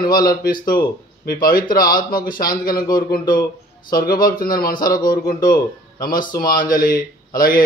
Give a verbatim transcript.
నివాళులర్పిస్తూ మీ పవిత్ర ఆత్మకు శాంతి కలను కోరుకుంటూ స్వర్గభాగ్యం మనసారా కోరుకుంటూ నమస్సుమాంజలి. అలాగే